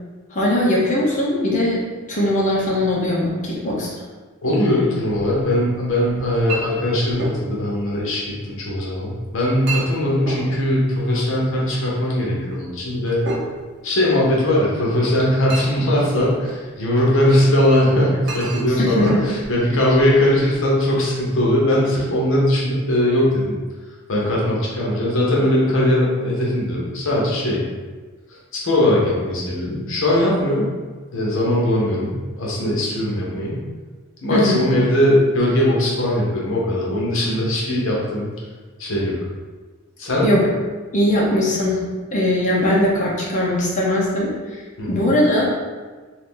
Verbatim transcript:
Hâlâ yapıyor musun? Bir de turnuvalar falan oluyor mu kickboksta? Olmuyor turnuvalar. Ben ben e, arkadaşlarım katıldı. Ben onlara eşlik ettim çoğu zaman. Ben katılmadım çünkü profesyonel kart çıkartman gerekiyor onun için ve şey muhabbeti var ya, profesyonel kartın varsa yumrukları silahla takılıyor sana ve bir kavgaya karışırsan çok sıkıntı oluyor. Ben sırf onları düşünüp e, yok dedim. Ben kart mart çıkarmayacağım. Zaten öyle bir kariyer hedefim de yok. Sadece şey, spor olarak yapmayı seviyordum. Şu an yapmıyorum. E, zaman bulamıyorum. Aslında istiyorum yapmayı. Hı hı. Maksimum evde gölge boksu falan yapıyorum, o kadar. Onun dışında hiçbir yaptığım şey yok. Sen? Yok, iyi yapmışsın. Ee, yani ben de kart çıkarmak istemezdim. Hı hı. Bu arada